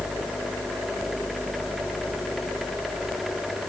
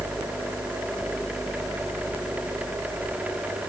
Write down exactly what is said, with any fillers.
(no speech)